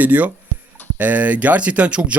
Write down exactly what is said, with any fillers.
geliyor. Ee, gerçekten çok